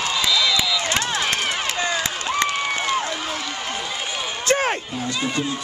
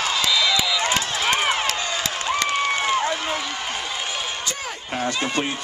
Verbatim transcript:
Pass complete.